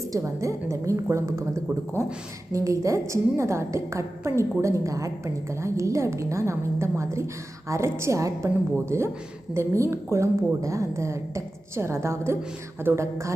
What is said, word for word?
Taste வந்து இந்த மீன் குழம்புக்கு வந்து கொடுக்கும். நீங்கள் இதை சின்னதாட்டு கட் பண்ணி கூட நீங்கள் ஆட் பண்ணிக்கலாம். இல்லை அப்படின்னா நம்ம இந்த மாதிரி அரைச்சி ஆட் பண்ணும்போது இந்த மீன் குழம்போட அந்த டெக்ஸ்சர், அதாவது அதோட